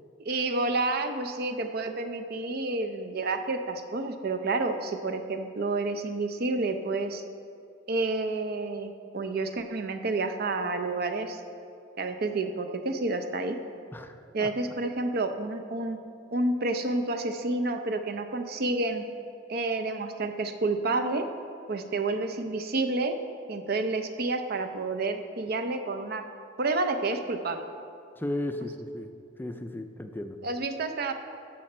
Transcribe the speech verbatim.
Y volar, pues sí, te puede permitir llegar a ciertas cosas, pero claro, si por ejemplo eres invisible, pues, eh... uy, yo es que mi mente viaja a lugares que a veces digo, ¿por qué te has ido hasta ahí? Y a veces, por ejemplo, un, un, un presunto asesino, pero que no consiguen eh, demostrar que es culpable, pues te vuelves invisible y entonces le espías para poder pillarle con una prueba de que es culpable. Sí, sí, sí, sí, sí, sí, sí, te entiendo. ¿Has visto esta?